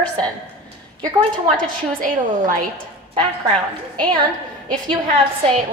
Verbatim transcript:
person. You're going to want to choose a light background. And if you have, say,